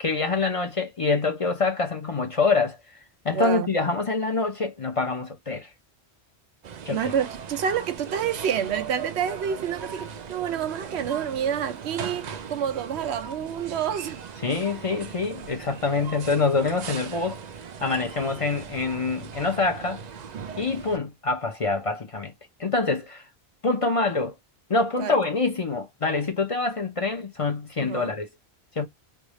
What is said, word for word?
que viaja en la noche y de Tokio a Osaka son como ocho horas. Entonces, si Wow. viajamos en la noche, no pagamos hotel. ¿Qué Mal, pero opinas? tú sabes lo que tú estás diciendo. Ahorita te estás diciendo casi que, no, bueno, vamos a quedarnos dormidas aquí, como dos vagabundos. Sí, sí, sí, exactamente. Entonces nos dormimos en el bus, amanecemos en, en, en Osaka y pum, a pasear básicamente. Entonces, punto malo. No, punto ¿Cuál? buenísimo. Dale, si tú te vas en tren, son cien Ujú. dólares. ¿Sí?